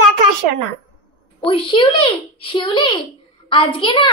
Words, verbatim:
দেখাশোনা। ওই শিউলি শিউলি আজকে না